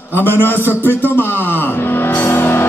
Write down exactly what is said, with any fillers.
A jmenuje se Pitoma.